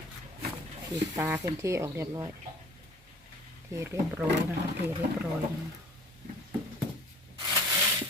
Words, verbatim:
ปิดตาเป็นที่ออกเรียบร้อยเทเรียบร้อยนะคะเทเรียบร้อยนะ